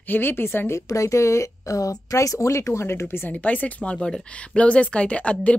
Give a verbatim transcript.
Heavy piece అండి. ఇప్పుడైతే price only two hundred rupees అండి. పై సెట్ స్మాల్ బార్డర్. బ్లౌజెస్కి అయితే అద్దరి